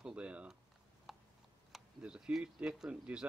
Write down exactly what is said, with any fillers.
there. There's a few different designs